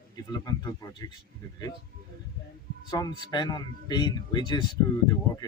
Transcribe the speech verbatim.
developmental projects in the village. Some spend on paying wages to the workers.